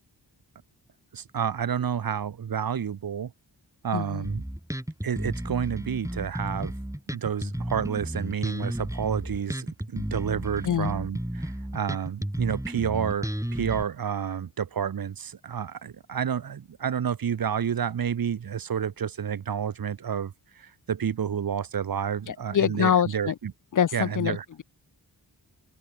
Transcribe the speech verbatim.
S uh, I don't know how valuable, um, Mhm. it it's going to be to have those heartless and meaningless apologies delivered Yeah. from, um, you know, PR PR, um, departments. Uh, I I don't I don't know if you value that maybe as sort of just an acknowledgement of the people who lost their lives, Yeah, uh, the and their and their acknowledgement, that's yeah, something and that their should be